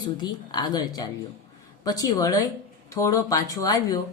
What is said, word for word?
સુધી આગળ ચાલ્યો. પછી વળય થોડો પાછો આવ્યો